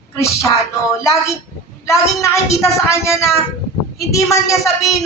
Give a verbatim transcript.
Kristiyano. Laging, laging nakikita sa kanya na hindi man niya sabihin